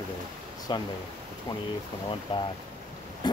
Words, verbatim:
Sunday, the twenty-eighth, when I went back.